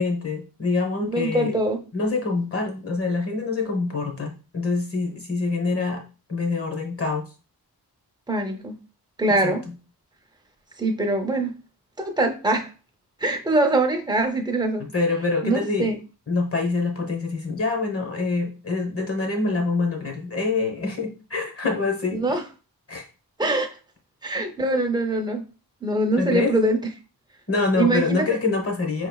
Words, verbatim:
digamos Me que encantó. no se comparte, o sea, la gente no se comporta. Entonces sí, sí se genera, en vez de orden, caos. Pánico. Claro. Exacto. Sí, pero bueno. Total. Ah, nos vamos a morir. Ah, sí, tienes razón. Pero, pero, ¿qué No tal si sé. los países, las potencias dicen, ya, bueno, eh, eh, detonaremos las bombas nucleares? Eh, algo así. No, no, no, no, no, no. No, no ¿No sería crees? prudente. No, no, pero ¿no crees que Imagínate. no pasaría?